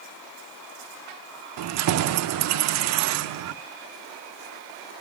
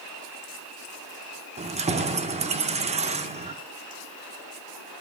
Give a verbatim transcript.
(no speech)